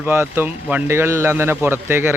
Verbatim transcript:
ഭാഗത്തും വണ്ടികളെല്ലാം തന്നെ പുറത്തേക്ക്